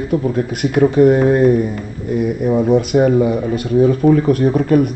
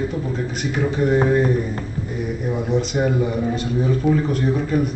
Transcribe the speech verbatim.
Porque sí creo que debe eh, evaluarse a, la, a los servidores públicos. Y yo creo que el